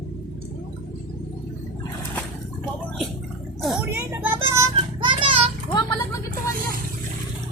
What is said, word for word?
Baba, baba, baba. Wah, malaglag ito kaya.